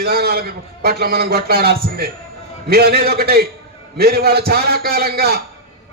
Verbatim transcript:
విధానాల పట్ల మనం కొట్లాడాల్సిందే. మేము అనేది ఒకటి, మీరు ఇవాళ చాలా కాలంగా